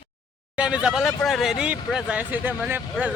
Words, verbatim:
আমি যাবলৈ পুৰা ৰেডি, পুৰা যাই আছো এতিয়া মানে পুৰা